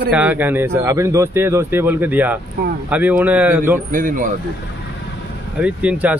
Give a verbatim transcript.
क्या कहने सर, अभी दोस्ती दोस्ती बोल के दिया। अभी उन्हें कितने दिन हुआ? अभी तीन चार